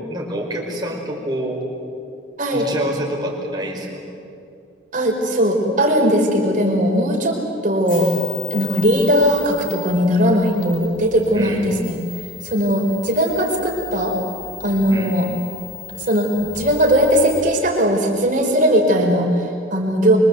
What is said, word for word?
なんかお客さんとこう、打ち合はい。わせとかってないんすか？あ、そう、あるんですけど、でも、もうちょっと、なんかリーダー格とかにならないと出てこうないですね。ん。その、自分が作った、あうん。の、その、自分がどうやって設計したかを説明するみたいな、あの、業